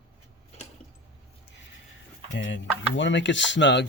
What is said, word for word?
And you want to make it snug.